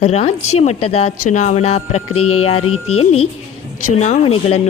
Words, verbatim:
ರಾಜ್ಯ ಮಟ್ಟದ ಚುನಾವಣಾ ಪ್ರಕ್ರಿಯೆಯ ರೀತಿಯಲ್ಲಿ ಚುನಾವಣೆಗಳನ್ನು